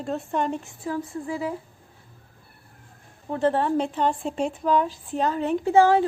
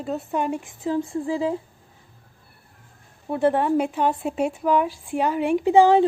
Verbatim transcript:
göstermek istiyorum sizlere. Burada da metal sepet var. Siyah renk bir de aynı